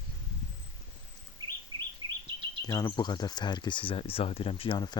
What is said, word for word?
Yəni bu qədər fərqi sizə izah edirəm ki, yəni